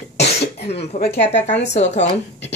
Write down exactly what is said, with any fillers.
I'm gonna put my cap back on the silicone.